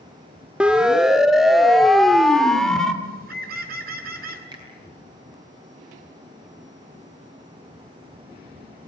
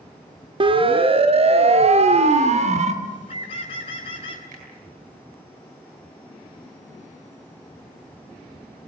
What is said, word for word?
(no speech)